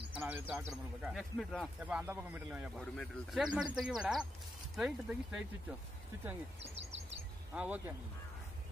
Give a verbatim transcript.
ಅಣ್ಣ ಅದು ಆ ಕಡೆ ಬರ್ಬೇಕಾ ನೆಕ್ಸ್ಟ್ ಮೀಟರ್ ಯಪ್ಪ ಅಂತ ಪಕ್ಕ ಮೀಟರ್ ಎರಡು ಮೀಟರ್ ಸ್ಟ್ರೈಟ್ ಮಾಡಿ ತೆಗಿಬೇಡ ಸ್ಟ್ರೈಟ್ ತೆಗಿ ಸ್ಟ್ರೈಟ್ ಸ್ವಿಚ್ ಸ್ವಿಚ್ ಹಂಗೆ ಹಾಂ ಓಕೆ